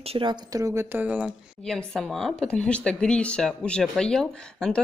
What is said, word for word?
вчера, которую готовила. Ем сама, потому что Гриша уже поел. Антон